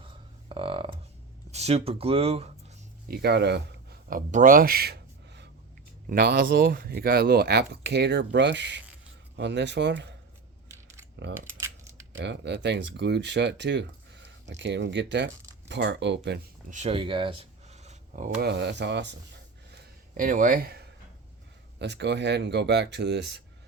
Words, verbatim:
uh, super glue. You got a, a brush nozzle. You got a little applicator brush on this one. Oh, yeah, that thing's glued shut too. I can't even get that part open and show you guys. Oh well, that's awesome. Anyway, let's go ahead and go back to this